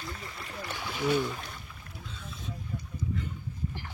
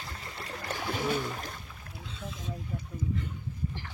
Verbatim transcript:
Hmm.